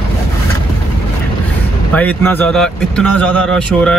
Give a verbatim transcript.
भाई इतना ज़्यादा इतना ज़्यादा रश हो रहा है।